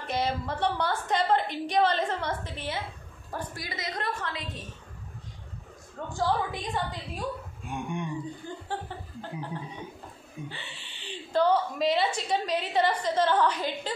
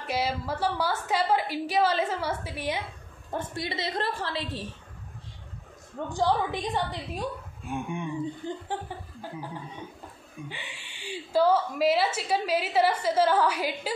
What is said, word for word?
है, मतलब मस्त है, पर इनके वाले से मस्त नहीं है। और स्पीड देख रहे हो खाने की, रुक जाओ रोटी के साथ देती हूँ। तो मेरा चिकन मेरी तरफ से तो रहा हिट।